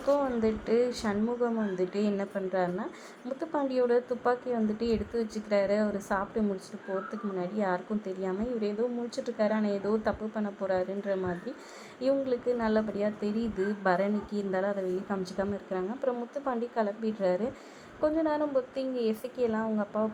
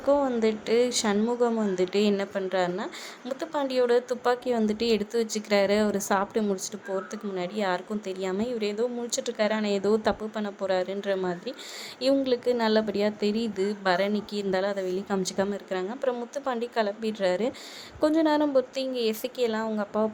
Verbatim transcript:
வந்துட்டு சண்முகம் வந்துட்டு என்ன பண்ணுறாருன்னா முத்துப்பாண்டியோட துப்பாக்கி வந்துட்டு எடுத்து வச்சுக்கிறாரு. அவர் சாப்பிட்டு முடிச்சுட்டு போகிறதுக்கு முன்னாடி யாருக்கும் தெரியாமல் இவர் ஏதோ முடிச்சுட்ருக்காரு, ஆனால் ஏதோ தப்பு பண்ண போகிறாருன்ற மாதிரி இவங்களுக்கு நல்லபடியாக தெரியுது. பரணிக்கு இருந்தாலும் அதை வெளியே காமிச்சிக்காமல் இருக்கிறாங்க. அப்புறம் முத்துப்பாண்டி கிளம்பிடுறாரு. கொஞ்ச நேரம் பொறுத்து இங்கே எசக்கியெல்லாம் அவங்க அப்பாவை